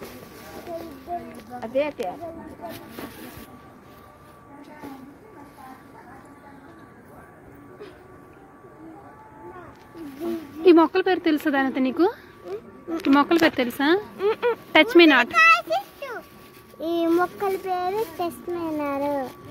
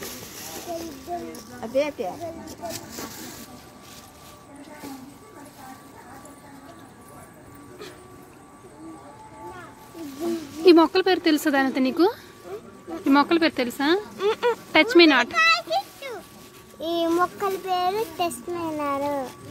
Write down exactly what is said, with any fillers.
Hati-hati. ఈ మొక్కల పేరు తెలుసా దానిత నీకు? ఈ మొక్కల పేరు తెలుసా? Touch me not. ఈ మొక్కల పేరు టచ్ మీ నాట్.